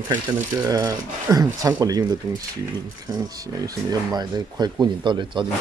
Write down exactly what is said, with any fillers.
看一下那个餐馆里用的东西，看一下有什么要买的，快过年到了，早点。